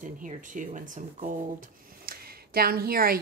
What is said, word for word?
in here too, and some gold. Down here I